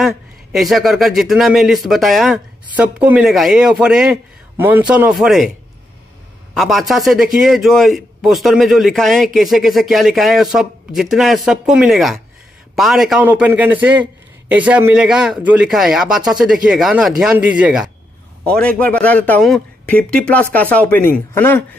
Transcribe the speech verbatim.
ऐसा कर कर जितना मैं लिस्ट बताया सबको मिलेगा। ये ऑफर है, मॉनसून ऑफर है। आप अच्छा से देखिए जो पोस्टर में जो लिखा है, कैसे कैसे क्या लिखा है, सब जितना है सबको मिलेगा। पार अकाउंट ओपन करने से ऐसा मिलेगा जो लिखा है, आप अच्छा से देखिएगा ना, ध्यान दीजिएगा। और एक बार बता देता हूँ, फिफ्टी प्लस कासा ओपनिंग है ना,